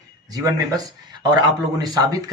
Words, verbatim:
जीवन में बस, और आप लोगों ने साबित